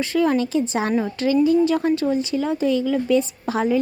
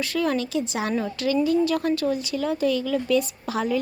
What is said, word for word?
অবশ্যই অনেকে জানো ট্রেন্ডিং যখন চলছিল তো এগুলো বেশ ভালোই